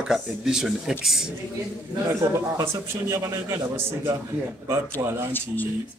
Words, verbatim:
edition X. Perception y'abannayuganda basinga batwala nti